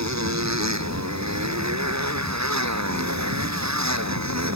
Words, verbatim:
(no speech)